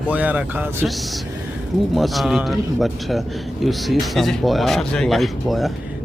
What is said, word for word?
বয়া রাখা আছে। Too much little, but uh, you see some boya, live boya.